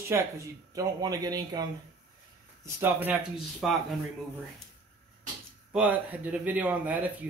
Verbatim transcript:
check because you don't want to get ink on the stuff and have to use a spot gun remover. But I did a video on that if you